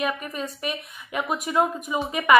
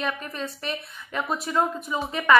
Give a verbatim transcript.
आपके फेस पे, या कुछ नो कुछ लोगों के